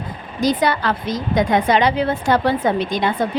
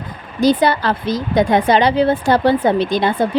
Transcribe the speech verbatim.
દિશા આપવી તથા શાળા વ્યવસ્થાપન સમિતિના સભ્યો